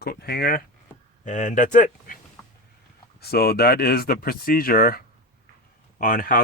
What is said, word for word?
coat hanger, and that's it. So that is the procedure on how